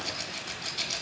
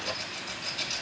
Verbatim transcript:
(no speech)